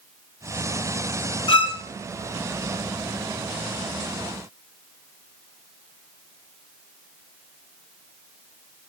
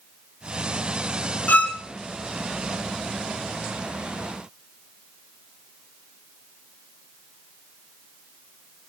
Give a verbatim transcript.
(no speech)